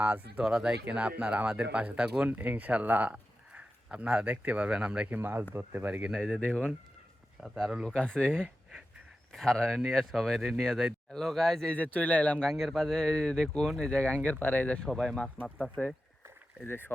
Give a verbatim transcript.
মাছ ধরা যায় কিনা আপনারা আমাদের পাশে থাকুন, ইনশাল্লাহ আপনারা দেখতে পারবেন আমরা কি মাছ ধরতে পারি কিনা। এই যে দেখুন সাথে আরো লোক আছে, তারা নিয়ে সবাই নিয়ে যাই। হ্যালো গাইজ, এই যে চলে এলাম গাঙ্গের পাড়ে, দেখুন এই যে গাঙ্গের পাড়ে এই যে সবাই মাছ মারতেছে, এই যে